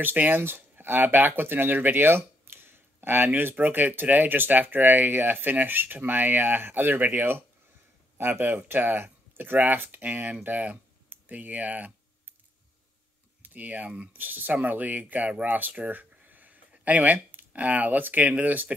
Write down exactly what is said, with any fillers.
Fans, uh, back with another video. Uh, news broke out today just after I uh, finished my uh, other video about uh, the draft and uh, the uh, the um, Summer League uh, roster. Anyway, uh, let's get into this video.